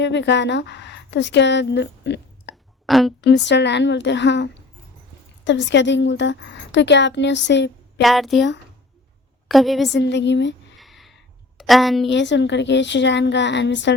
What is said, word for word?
भी कहा ना। तो उसके बाद मिस्टर लैन बोलते हाँ। तब उसके बाद किंग बोलता तो क्या आपने उससे प्यार दिया कभी भी ज़िंदगी में? एंड ये सुन कर के शजान का एंड मिस्टर